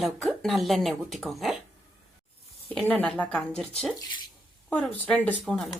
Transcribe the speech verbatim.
அளவுக்கு நல்லெண்ணெய் ஊற்றிக்கோங்க. எண்ணெய் நல்லா காஞ்சிருச்சு. ஒரு ரெண்டு ஸ்பூன் அளவு